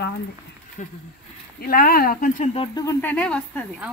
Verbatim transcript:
బాగుంది. ఇలా కొంచెం దొడ్డుగుంటేనే వస్తుంది.